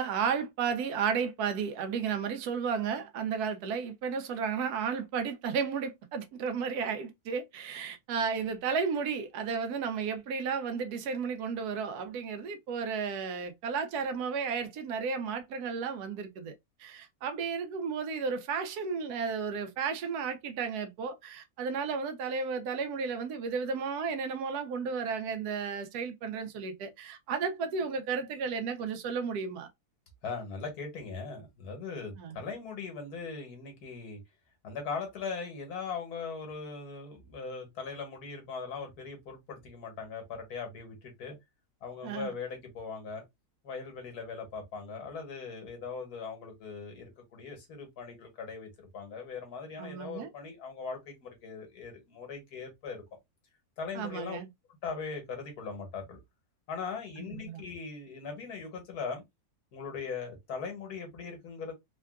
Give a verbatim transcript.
ஆள் பாதி, ஆடை பாதி அப்படிங்கிற மாரி சொல்லுவாங்க அந்த காலத்துல. இப்ப என்ன சொல்றாங்கன்னா, ஆள் பாதி, தலைமுடி பாதின்ற மாரி ஆயிடுச்சு. அ இந்த தலைமுடி அத வந்து நம்ம எப்படிலாம் வந்து டிசைன் பண்ணி கொண்டு வரோம் அப்படிங்கிறது இப்போ ஒரு கலாச்சாரமாவே ஆயிடுச்சு. நெறைய மாற்றங்கள்லாம் வந்திருக்குது. அப்படி இருக்கும்போது இது ஒரு ஃபேஷன் அ ஒரு ஃபேஷனா ஆக்கிட்டாங்க இப்போ. அதனால வந்து தலைவ தலைமுடியில வந்து விதவிதமா என்னென்னமோலாம் கொண்டு வராங்க இந்த ஸ்டைல் பண்றேன்னு சொல்லிட்டு. அத பத்தி உங்க கருத்துக்கள் என்ன கொஞ்சம் சொல்ல முடியுமா? ஆ நல்லா கேட்டீங்க. அதாவது ஆ. தலைமுடி வந்து இன்னைக்கு அந்த காலத்துல ஏதா அவங்க ஒரு அ தலையில முடி இருக்கும். அதெல்லாம் ஒரு பெரிய பொருட்படுத்திக்க மாட்டாங்க. பரட்டையா அப்படியே விட்டுட்டு, ஆ. அவங்கவங்க வேலைக்கு போவாங்க. வயல்வெளியில வேலை பார்ப்பாங்க. அல்லது ஏதாவது அவங்களுக்கு இருக்கக்கூடிய சிறு பணிகள் கடை வைத்திருப்பாங்க. வேற மாதிரியான ஏதோ ஆமாங்க, ஒரு பணி அவங்க வாழ்க்கை முறைக்கு ஏற் முறைக்கு ஏற்ப இருக்கும். ஆமாங்க. தலைமுடியெல்லாம் பொருட்டாவே கருதிக் கொள்ள மாட்டார்கள். ஆனா, கண்டிப்பா. இன்னைக்கு நவீன யுகத்துல உங்களுடைய தலைமுடி எப்படி இருக்குங்கிறது